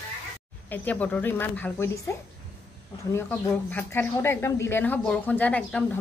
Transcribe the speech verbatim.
এতিয়া বতৰটো ইমান ভাল কৰি দিছে। অথনি আকৌ ভাত খাই থাকোঁতে একদম দিলে নহয় বৰষুণ যাত একদম